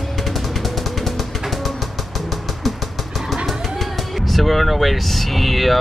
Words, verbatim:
So we're on our way to see uh,